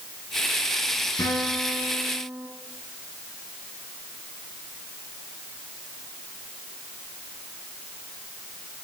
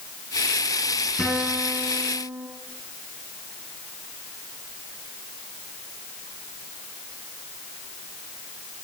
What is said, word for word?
(no speech)